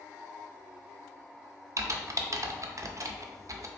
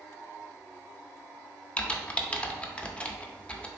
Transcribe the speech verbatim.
(no speech)